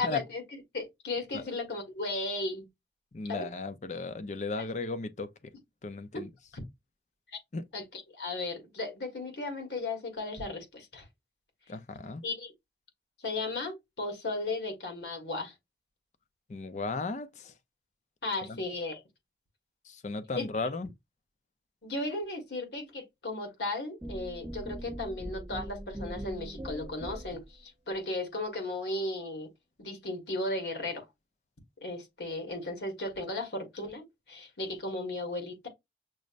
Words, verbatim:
sea, tienes que, te- tienes que decirle como, güey, ¿sabes? Nah, pero yo le agrego mi toque, tú no entiendes. Ok, a ver, de- definitivamente ya sé cuál es la respuesta. Ajá. Y se llama pozole de Camagua. What? Suena, Así es. suena tan Es- raro. Yo he de decirte que como tal, eh, yo creo que también no todas las personas en México lo conocen, porque es como que muy distintivo de Guerrero. Este, entonces yo tengo la fortuna de que como mi abuelita